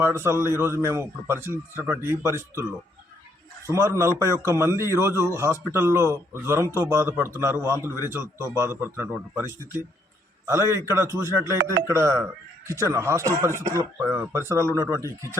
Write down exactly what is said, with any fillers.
పాఠశాలలో ఈరోజు మేము ఇప్పుడు పరిశీలించినటువంటి ఈ పరిస్థితుల్లో సుమారు నలభై ఒక్క మంది ఈరోజు హాస్పిటల్లో జ్వరంతో బాధపడుతున్నారు, వాంతులు విరేచలతో బాధపడుతున్నటువంటి పరిస్థితి. అలాగే ఇక్కడ చూసినట్లయితే ఇక్కడ కిచెన్ హాస్టల్ పరిస్థితుల్లో పరిసరాల్లో ఉన్నటువంటి కిచెన్